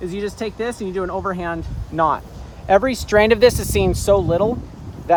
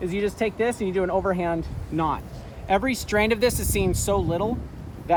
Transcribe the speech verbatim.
is you just take this and you do an overhand knot. Every strand of this is seen so little